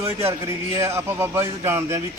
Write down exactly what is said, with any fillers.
ਤਿਆਰ ਕਰੀ ਗਈ ਹੈ। ਆਪਾਂ ਬਾਬਾ ਜੀ ਤੋਂ ਜਾਣਦੇ ਹਾਂ ਵੀ